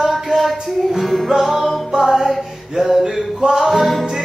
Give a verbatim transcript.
ที่เราไปอย่าลืมความจริง